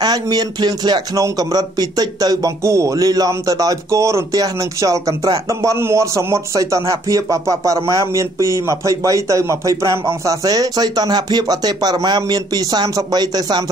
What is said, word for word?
អាចមានភ្លៀងធ្លាក់ក្នុងកម្រិតពីតិចទៅបង្គួរលាយឡំទៅដោយផ្គររន្ទះនិងខ្យល់កន្ត្រាក់តំបន់មាត់សមុទ្រសីតុណ្ហភាពអបបរមាមានពីยี่สิบสามទៅยี่สิบห้าអង្សាសេសីតុណ្ហភាពអតិបរមាមានពីสามสิบสามទៅ